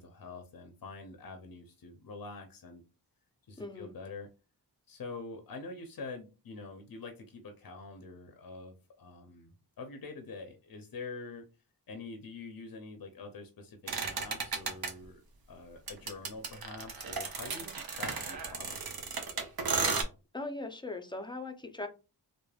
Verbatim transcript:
mental health and find avenues to relax and just to feel Mhm. better. So I know you said, you know, you like to keep a calendar of um of your day to day. Is there any do you use any like other specific apps or uh, a journal perhaps, or how do you keep track of your progress? Oh, yeah, sure. So how I keep track